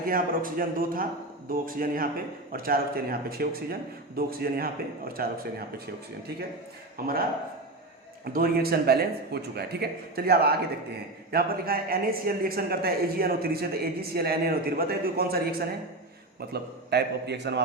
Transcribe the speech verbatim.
यहाँ पर ऑक्सीजन दो था, दो ऑक्सीजन यहाँ पे और चार ऑक्सीजन यहाँ पे, छः ऑक्सीजन, दो ऑक्सीजन यहाँ पे और चार ऑक्सीजन यहाँ पे, छः ऑक्सीजन। ठीक है, हमारा दो रिएक्शन बैलेंस हो चुका है। ठीक है, चलिए अब आगे देखते हैं। यहाँ पर लिखा है NaCl रिएक्शन करता है ए जी एन ओ थ्री से, तो ए जी C L N A O three, बताइए तो कौन सा रिएक्शन है, मतलब टाइप ऑफ रिएक्शन